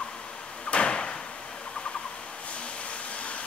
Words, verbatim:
(no speech)